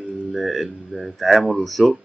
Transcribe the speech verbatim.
التعامل والشغل.